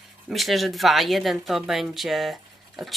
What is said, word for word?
Myślę, że dwa. Jeden to będzie